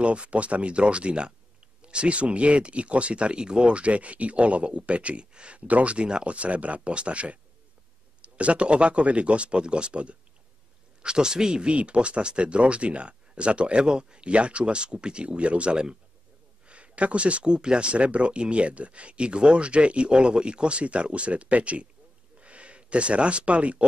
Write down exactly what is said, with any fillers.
lov posta mi droždina. Svi su mjed i kositar i gvožđe i olovo u peći. Droždina od srebra postaše. Zato ovako veli Gospod, Gospod. Što svi vi postaste droždina, zato evo, ja ću vas skupiti u Jeruzalem. Kako se skuplja srebro i mjed, i gvožđe i olovo i kositar usred peći, te se raspali